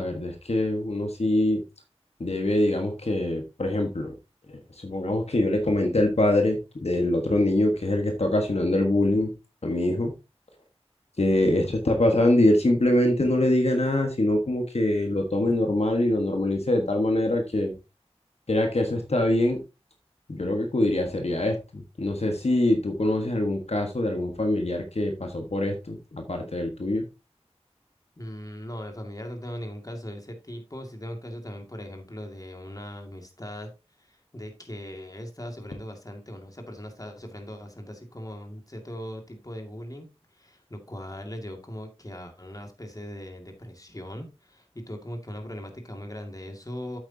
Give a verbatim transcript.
La verdad es que uno sí debe, digamos que, por ejemplo, eh, supongamos que yo le comenté al padre del otro niño, que es el que está ocasionando el bullying a mi hijo, que esto está pasando y él simplemente no le diga nada, sino como que lo tome normal y lo normalice de tal manera que crea que eso está bien. Yo lo que acudiría sería esto. No sé si tú conoces algún caso de algún familiar que pasó por esto, aparte del tuyo. Mm, No, de familiar no tengo ningún caso de ese tipo. Sí tengo caso también, por ejemplo, de una amistad de que él estaba sufriendo bastante, bueno, esa persona estaba sufriendo bastante así como un cierto tipo de bullying, lo cual le llevó como que a una especie de depresión y tuvo como que una problemática muy grande. Eso